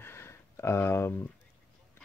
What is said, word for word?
um,